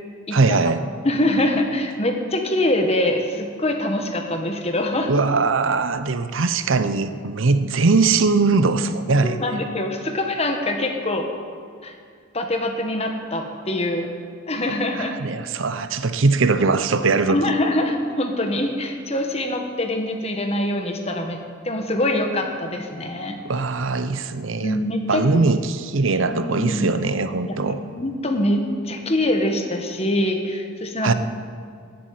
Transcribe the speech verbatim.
行ったの。はいはい。めっちゃ綺麗ですっごい楽しかったんですけど。うわー、でも確かに、め、全身運動ですもんね、あれ。なんですよ。二日目なんか結構バテバテになったっていう。でもそう、ちょっと気ぃつけておきます。ちょっとやるとき。本当に調子に乗って連日入れないようにしたらめ、でもすごい良かったですね。わあ、いいっすね。やっうんめっちゃ、ぱ海きれいなとこいいっすよね、ほんと。本当めっちゃ綺麗でしたし、そしてなんかはい。